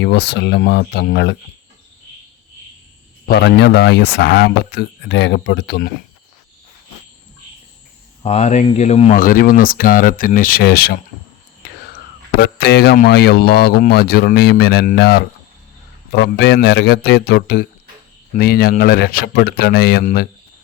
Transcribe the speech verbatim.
വസല്ലമ തങ്ങൾ പറഞ്ഞതായി സഹാബത്ത് രേഖപ്പെടുത്തുന്നു. ആരെങ്കിലും മഗ്രിബ് നിസ്കാരത്തിന് ശേഷം പ്രത്യേകമായി അല്ലാഹും അജ്റുനി മിനന്നാർ, റബ്ബേ നരകത്തെ തൊട്ട് നീ ഞങ്ങളെ രക്ഷപ്പെടുത്തണേ എന്ന്